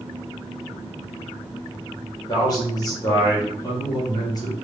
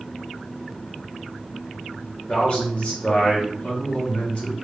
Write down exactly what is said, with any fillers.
Thousands died unlamented.